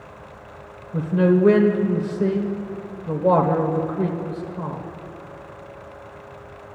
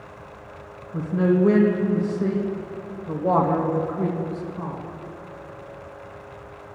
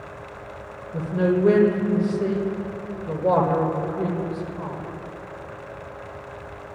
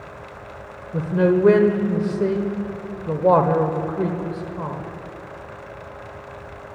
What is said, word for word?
With no wind from the sea, the water of the creek was calm.